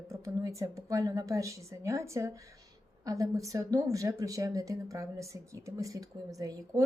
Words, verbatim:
пропонується буквально на перші заняття, але ми все одно вже привчаємо дитину правильно сидіти. Ми слідкуємо за її